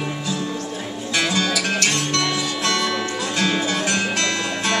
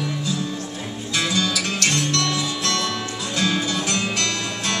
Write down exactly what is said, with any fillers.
(no speech)